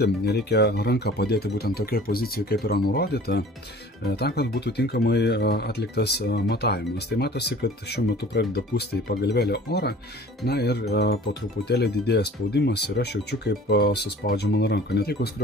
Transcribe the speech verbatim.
Reikia ranką padėti būtent tokioje pozicijoje, kaip yra nurodyta, tam, kad būtų tinkamai atliktas matavimas. Tai matosi, kad šiuo metu pradeda pūsti į pagalvėlį orą, na ir po truputėlį didėja spaudimas ir aš jaučiu, kaip suspaudžia mano ranką. Netlikus